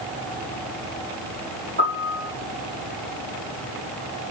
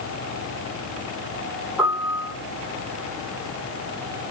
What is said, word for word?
(no speech)